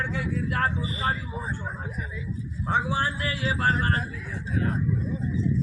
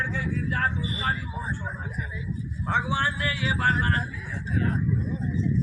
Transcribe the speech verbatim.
गिर जा तो उनका भी मौत होना चाहिए। भगवान ने ये वरदान भी दिया।